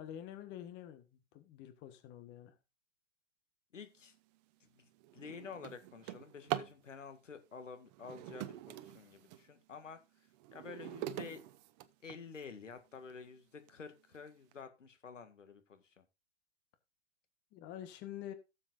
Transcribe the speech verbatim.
Aleyhine mi lehine mi bir pozisyon oldu yani? İlk lehine olarak konuşalım. Beşiktaş'ın penaltı al alacağı bir pozisyon gibi düşün. Ama ya böyle yüzde elli elli hatta böyle yüzde kırk yüzde altmış falan böyle bir pozisyon. Yani şimdi